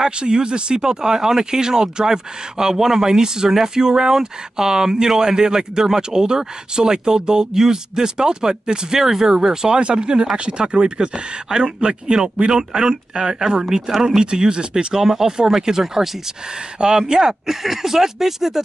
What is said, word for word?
actually use this seatbelt. Uh, on occasion, I'll drive uh, one of my nieces or nephew around, um, you know, and they like they're much older, so like they'll they'll use this belt, but it's very very rare. So honestly, I'm going to actually tuck it away because I don't like you know we don't I don't uh, ever need to, I don't need to use this basically. All my all four of my kids are in car seats. Um, yeah, so that's basically that's.